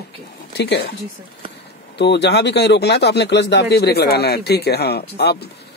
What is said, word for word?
Okay ठीक है जी sir. तो जहाँ भी कहीं रोकना है तो आपने क्लच दाब के ब्रेक लगाना है, ठीक है हाँ। आप